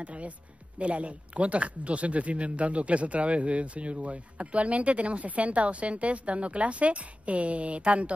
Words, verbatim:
a través de la ley. ¿Cuántas docentes tienen dando clase a través de Enseña Uruguay? Actualmente tenemos sesenta docentes dando clase, eh, tanto